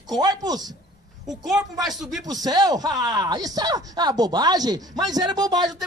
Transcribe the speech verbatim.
corpos. O corpo vai subir para o céu? Ah, isso é, é bobagem. Mas era bobagem.